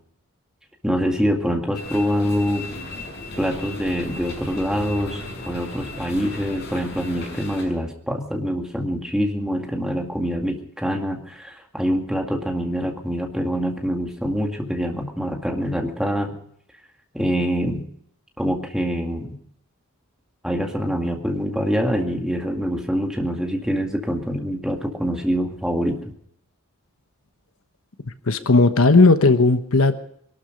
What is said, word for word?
No sé si de pronto has probado platos de, de otros lados o de otros países. Por ejemplo, a mí el tema de las pastas me gusta muchísimo, el tema de la comida mexicana. Hay un plato también de la comida peruana que me gusta mucho, que se llama como la carne saltada. Eh, Como que hay gastronomía pues muy variada y, y esas me gustan mucho. No sé si tienes de pronto algún plato conocido favorito. Pues como tal, no tengo un plato